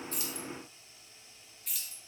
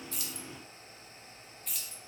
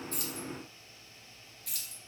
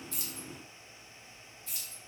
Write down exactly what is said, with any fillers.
(no speech)